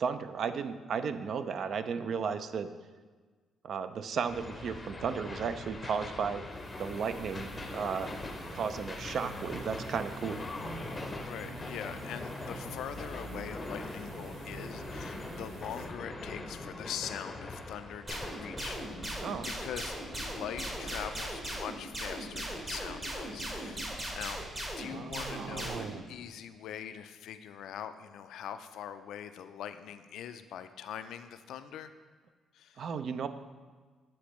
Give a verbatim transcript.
thunder. I didn't I didn't know that. I didn't realize that uh, the sound that we hear from thunder was actually caused by the lightning uh, causing a shock wave. That's kind of cool. Right, yeah. And the farther away a lightning bolt is, the longer it takes for the sound of thunder to reach. Oh. Because light travels much faster than sound does. Now, do you want to know an easy way to figure out, you know, how far away the lightning is by timing the thunder? Oh, you know,